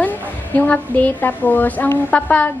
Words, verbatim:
yung half day. Tapos, ang papag